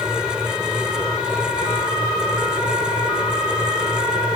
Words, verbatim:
(no speech)